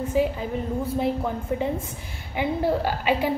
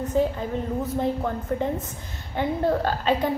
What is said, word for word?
say I will lose my confidence, and uh, I can